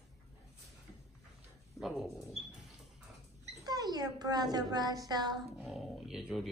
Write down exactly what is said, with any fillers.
Oh. There, your brother Russell. Oh, yeah, Jody.